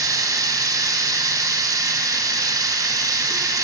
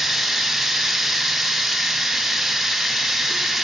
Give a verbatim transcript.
(no speech)